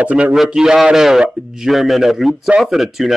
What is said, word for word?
Ultimate Rookie Auto, German Rubtsov at a two